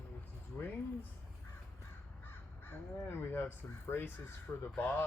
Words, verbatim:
With his wings. And we have some braces for the bob.